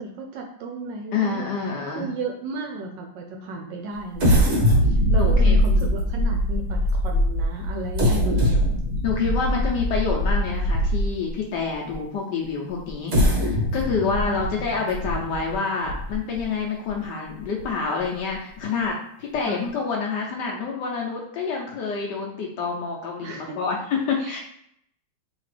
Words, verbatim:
แล้วก็จัดตรงไหนอ่าอะไรอ่าอ่าคือเยอะมากอะค่ะกว่าจะผ่านไปได้อะไรอย่างเงี้ยเราก็เลยหนูคิดมีความรู้สึกว่าขนาดมีบัตรคอนนะอะไรอย่างเงี้ยหนูคิดว่ามันก็มีประโยชน์มากเลยนะคะที่พี่แต่ดูพวกรีวิวพวกนี้ก็คือว่าเราจะได้เอาไปจำไว้ว่ามันเป็นยังไงมันควรผ่านหรือเปล่าอะไรเงี้ยขนาดพี่แต่อย่าเพิ่งกังวลนะคะขนาดนุ่นวรนุชก็ยังเคยโดนติดตมเกาหลีมาก่อน